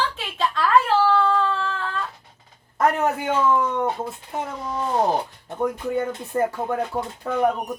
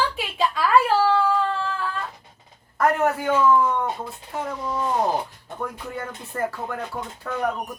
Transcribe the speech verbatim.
Okay, kaayo! 안녕하세요. Kumusta na mo? Ako yung Korean umpisa. Ako ba na ko? Tala ako ko